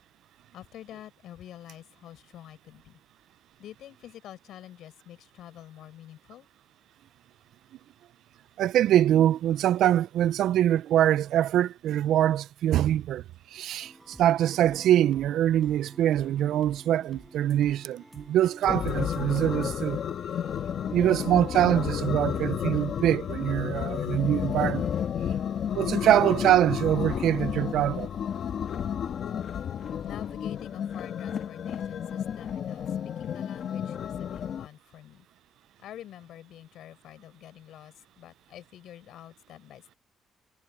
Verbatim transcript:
After that, I realized how strong I could be. Do you think physical challenges makes travel more meaningful? I think they do. When sometimes when something requires effort, the rewards feel deeper. It's not just sightseeing; you're earning the experience with your own sweat and determination. It builds confidence and resilience too. Even small challenges abroad can feel big when you're uh, in a new environment. What's a travel challenge you overcame that you're proud of? Navigating a foreign transportation system without speaking the language was a big one for me. I remember being terrified of getting lost, but I figured it out step by step.